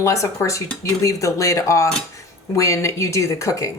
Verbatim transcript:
unless of course you, you leave the lid off when you do the cooking.